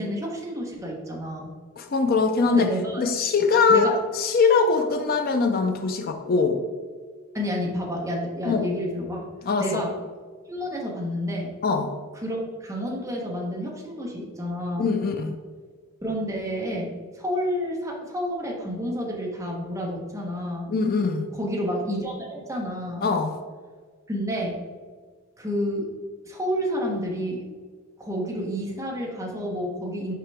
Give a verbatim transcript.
얘는 혁신도시가 있잖아. 그건 그렇긴 한데, 근데 내가, 근데 시가, 내가, 시라고 끝나면은 나는 도시 같고. 아니, 아니, 봐봐. 야, 야, 어. 얘기를 들어봐. 알았어. 내가 신문에서 봤는데, 어. 그런 강원도에서 만든 혁신도시 있잖아. 응, 응, 응. 그런데 서울, 사, 서울의 관공서들을 다 몰아넣잖아. 응, 응. 거기로 막 이전을 했잖아. 어. 근데 그 서울 사람들이 거기로 이사를 가서 뭐 거기